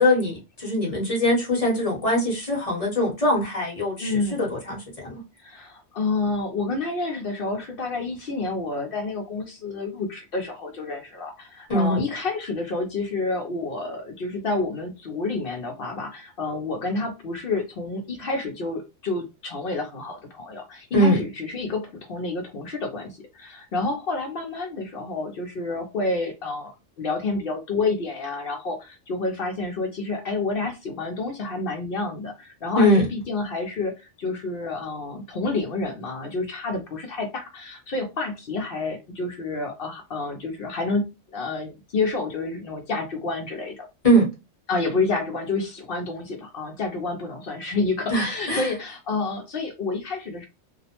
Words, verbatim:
得你就是你们之间出现这种关系失衡的这种状态又持续了嗯。多长时间呢？呃，我跟他认识的时候是大概一七年我在那个公司入职的时候就认识了。呃，一嗯。开始的时候，其实我就是在我们组里面的话吧，呃，我跟他不是从一开始就就成为了很好的朋友，一开始嗯。只是一个普通的一个同事的关系。然后后来慢慢的时候就是会，呃，聊天比较多一点呀，然后就会发现说其实，哎，我俩喜欢的东西还蛮一样的，然后而且嗯。毕竟还是就是，呃，同龄人嘛，就差的不是太大，所以话题还就是，呃呃，就是还能，呃，接受，就是那种价值观之类的。嗯。啊，也不是价值观，就是喜欢的东西吧，啊，价值观不能算是一个。所以呃，所以我一开始的时